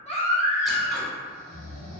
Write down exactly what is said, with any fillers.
(no speech)